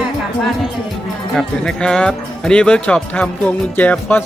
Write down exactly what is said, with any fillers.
กลับบ้านได้เลยนะคะครับเดี๋ยวนะครับอันนี้เวิร์กช็อปทำพวงกุญแจฟอส